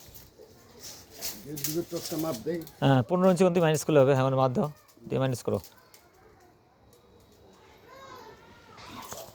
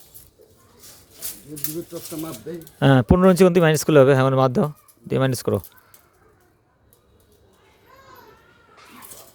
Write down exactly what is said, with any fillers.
হ্যাঁ পনেরো ইঞ্চি কোন মাইনাস করলে হবে? হ্যাঁ মানে মাপ দাও, দিয়ে মাইনাস করো।